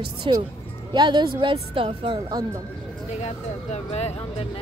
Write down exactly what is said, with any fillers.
There's two. Yeah, there's red stuff on, on them. They got the, the red on the neck.